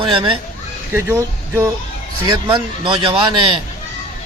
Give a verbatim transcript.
हमें कि जो जो सेहतमंद नौजवान हैं